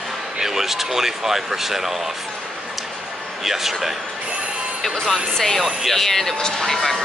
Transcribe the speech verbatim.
It was twenty-five percent off yesterday. It was on sale yes. and it was twenty-five percent